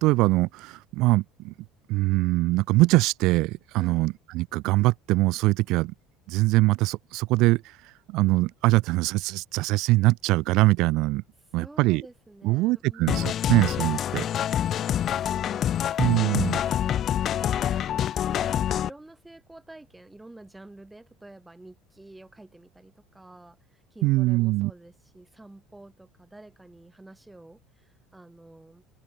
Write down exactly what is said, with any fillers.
例えばあの、まあ、うーん、なんか無茶して、あの、うん。何か頑張っても、そういう時は全然またそそこで、あの、新たなさつ挫折になっちゃうからみたいなのはやっぱりそうですね。覚えてくんすよね、そういうのって。うーん。いろんな成功体験、いろんなジャンルで、例えば日記を書いてみたりとか、うー筋トレもそん。うですし、散歩とか誰かに話を、あの